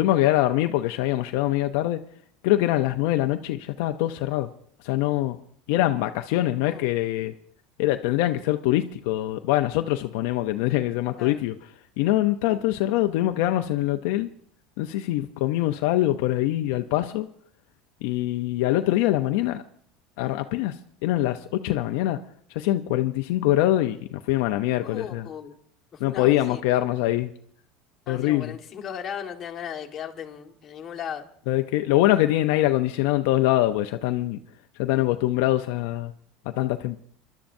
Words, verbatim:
Tuvimos que quedar a dormir porque ya habíamos llegado media tarde. Creo que eran las nueve de la noche y ya estaba todo cerrado. O sea, no... Y eran vacaciones, no es que... Era, tendrían que ser turísticos. Bueno, nosotros suponemos que tendrían que ser más turísticos. Y no, no estaba todo cerrado, tuvimos que quedarnos en el hotel. No sé si comimos algo por ahí al paso. Y al otro día de la mañana, apenas eran las ocho de la mañana, ya hacían cuarenta y cinco grados y nos fuimos a la miércoles. Uh, uh. No, no podíamos sí. quedarnos ahí. No, sí, cuarenta y cinco grados no te dan ganas de quedarte en, en ningún lado. ¿Qué? Lo bueno es que tienen aire acondicionado en todos lados, porque ya están, ya están acostumbrados a, a tantas temperaturas.